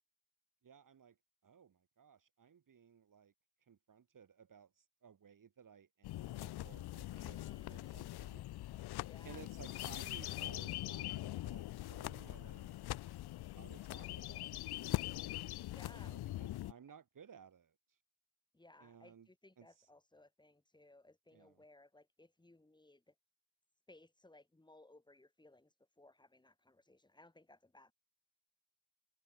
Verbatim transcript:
Yeah, I'm like, "Oh my gosh, I'm being, like, confronted about s a way that I am or and it's like, I need more time to apologize Yeah. because I'm not good at it. Yeah, I And do think and that's s also a thing too, is being Yeah. aware of, like, if you need space to, like, mull over your feelings before having that conversation. I don't think that's a bad